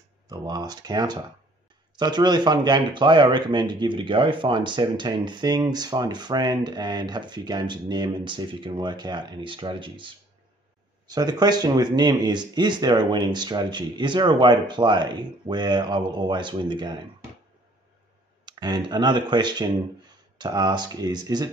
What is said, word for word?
the last counter. So it's a really fun game to play. I recommend you give it a go. Find seventeen things, find a friend, and have a few games of N I M and see if you can work out any strategies. So the question with N I M is, is there a winning strategy? Is there a way to play where I will always win the game? And another question to ask is, is it